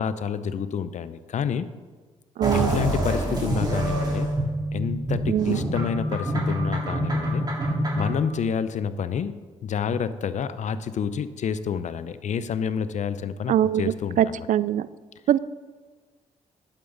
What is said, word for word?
అలా చాలా జరుగుతూ ఉంటాయండి. కానీ అవును. ఎట్లాంటి పరిస్థితి ఉన్నా కానివ్వండి, ఎంతటి హ్మ్. క్లిష్టమైన పరిస్థితి ఉన్నా కానివ్వండి, మనం చేయాల్సిన పని జాగ్రత్తగా ఆచితూచి చేస్తూ ఉండాలండి. ఏ సమయంలో చేయాల్సిన పని అప్పుడు అవును. చేస్తూ ఉండాలనమాట. ఖచ్చితంగా. కొన్